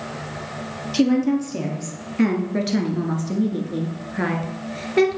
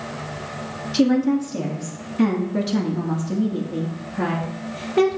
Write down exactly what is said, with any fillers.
She went downstairs, and, returning almost immediately, cried, "And